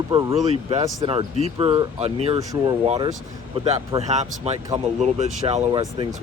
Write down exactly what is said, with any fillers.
are really best in our deeper uh, near shore waters, but that perhaps might come a little bit shallow as things